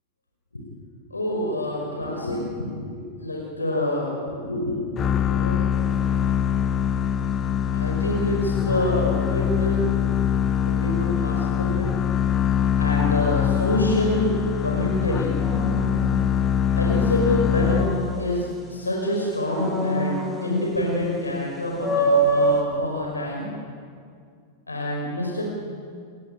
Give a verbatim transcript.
Oh, uh, classic like uh, I think it's uh, political, political aspect and uh, social commentary. Elizabeth Bennet is such a strong and independent character of her for her time, and Mister